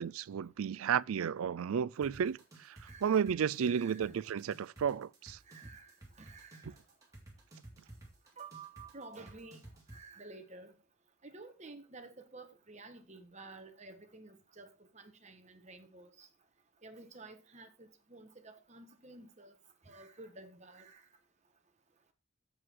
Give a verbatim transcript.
would be happier or more fulfilled, or maybe just dealing with a different set of problems. Probably the later. I don't think there is a perfect reality where everything is just the sunshine and rainbows. Every choice has its own set of consequences, uh, good and bad.